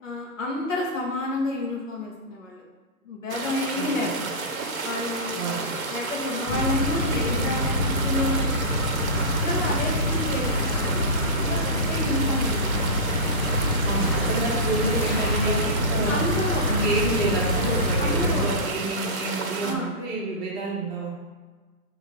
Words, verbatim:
ఆహ్, అందరూ సమానంగా యూనిఫార్మ్ యేసుకునేవాళ్ళు. భేదం ఏమీ లేదు. వాళ్ళు లేకపోతే పెద్దవాళ్ళైనా, పేదవాళ్ళైనా, చిన్నోళ్ళైనా అందరూ అదే స్కూల్‌కి యేసుకునేవాళ్ళు. ఒకటే యూనిఫార్మ్ యేసుకునేవాళ్ళు. ఆ! అక్కడ స్కూల్‌కేంటంటే ఆహ్, అందరూ ఏం లేదా అందరూ ఒకటే. అందరూ ఏమి ఏమి ఆ! విభేదాలుండవా?